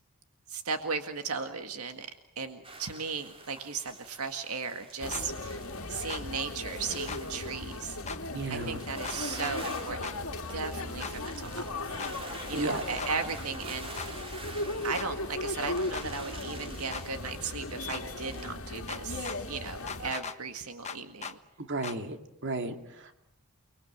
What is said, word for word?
step away from the television, and to me, like you said, the fresh air, just seeing nature, seeing the trees, I Yeah. think that is so important, definitely for mental health. You know, e Yes. everything, and I don't like I said, I don't know that I would even get a good night's sleep if I did not do this, you know, every single evening. Right, right.